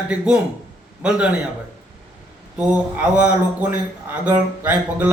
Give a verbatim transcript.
ગુમ બલદાણી આપે તો આવા લોકોને આગળ કાંઈ પગલાં